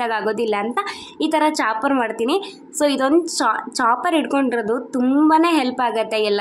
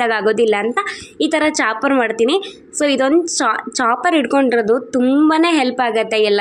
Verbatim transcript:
ಆಗೋದಿಲ್ಲ ಅಂತ ಈ ಥರ ಚಾಪರ್ ಮಾಡ್ತೀನಿ. ಸೊ ಇದೊಂದು ಚಾಪರ್ ಹಿಡ್ಕೊಂಡಿರೋದು ತುಂಬಾ ಹೆಲ್ಪ್ ಆಗುತ್ತೆ ಎಲ್ಲ